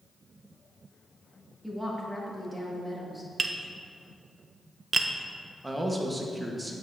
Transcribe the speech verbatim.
He walked rapidly down the meadows. I also secured